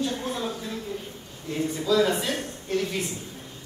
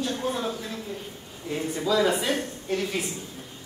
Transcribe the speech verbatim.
cosa no tienen que, eh, se pueden hacer, es difícil.